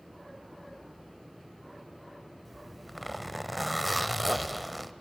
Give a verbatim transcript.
(no speech)